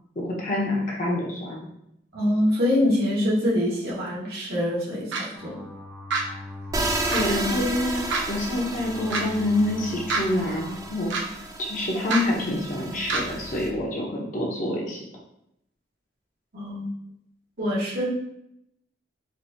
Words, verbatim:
我不太难看就算了。哦，所以你其实是自己喜欢吃，所以才做。对，然后因为我现在跟我爸爸妈妈一起住嘛，然后就是他们还挺喜欢吃的，所以我就会多做一些。哦，我是